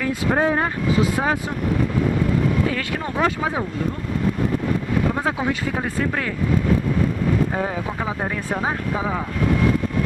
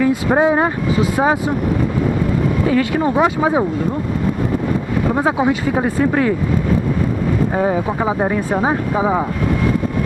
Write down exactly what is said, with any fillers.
Spray, né? Sucesso. Tem gente que não gosta, mas eu uso, viu? Pelo menos a corrente fica ali sempre é, com aquela aderência, né? Cada